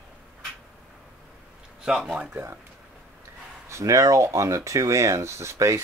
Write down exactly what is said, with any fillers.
Something like that. It's narrow on the two ends, the space